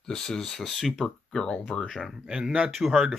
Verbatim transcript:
This is the Supergirl version, and not too hard to